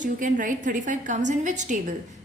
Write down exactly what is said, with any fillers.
you can write thirty-five comes in which table?